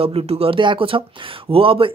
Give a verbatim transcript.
W two गर्दै आएको छ हो। अब